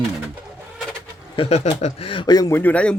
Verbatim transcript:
โอ้ยังหมุนอยู่นะยัง